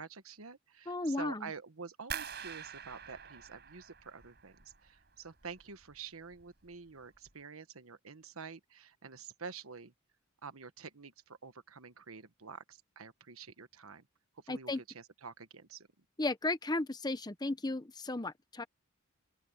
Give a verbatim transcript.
projects yet, Oh, so wow. I was always curious about that piece. I've used it for other things. So thank you for sharing with me your experience and your insight, and especially um, your techniques for overcoming creative blocks. I appreciate your time. I Hopefully, we'll get think a chance to talk again soon. yeah, great conversation. Thank you so much. Talk